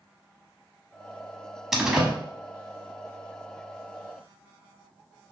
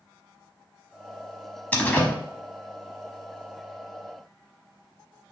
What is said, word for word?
(no speech)